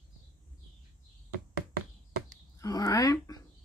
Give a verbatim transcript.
All right.